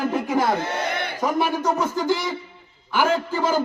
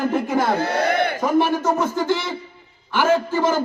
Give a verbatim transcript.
সম্মানিত উপস্থিতি, আরেকটি বড়